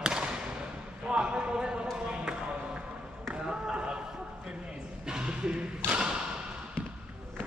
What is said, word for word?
哇，太多太多太多！然后打了对面。